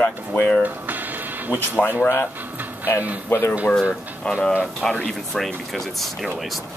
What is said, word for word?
track of where, which line we're at, and whether we're on a odd or even frame because it's interlaced.